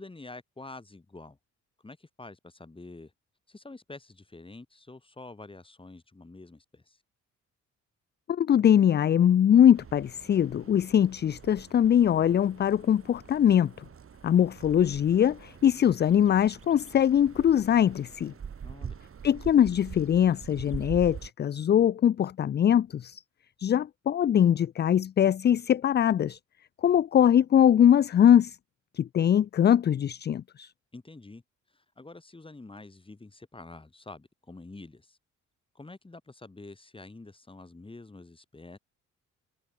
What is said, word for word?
D N A é quase igual. Como é que faz para saber se são espécies diferentes ou só variações de uma mesma espécie? Quando o D N A é muito parecido, os cientistas também olham para o comportamento, a morfologia e se os animais conseguem cruzar entre si. Olha, Pequenas diferenças genéticas ou comportamentos já podem indicar espécies separadas, como ocorre com algumas rãs, que têm cantos distintos. entendi. Agora, se os animais vivem separados, sabe, como em ilhas, como é que dá para saber se ainda são as mesmas espécies?